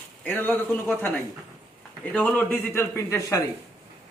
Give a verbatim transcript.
এটার লগে কোনো কথা নাই। এটা হলো ডিজিটাল প্রিন্টের শাড়ি।